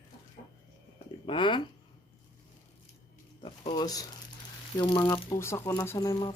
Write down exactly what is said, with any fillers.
Diba? Tapos, yung mga pusa ko, nasa na yung mga